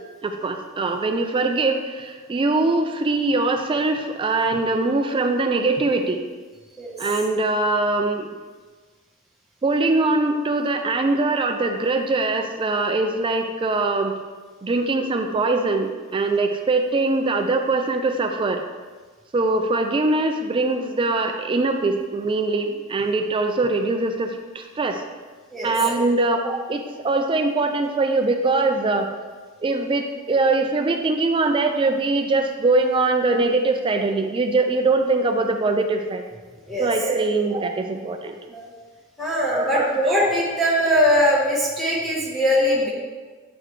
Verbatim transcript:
Of course, uh, when you forgive, you free yourself and uh, move from the negativity. And Yes. um, holding on to the anger or the grudges uh, is like uh, drinking some poison and expecting the other person to suffer. So forgiveness brings the inner peace mainly, and it also reduces the stress. Yes. And uh, it's also important for you because uh, if with uh, if you be thinking on that, you'll be just going on the negative side only. You ju- you don't think about the positive side. So I Yes. think that is important. Huh, but what if the uh, mistake is really big?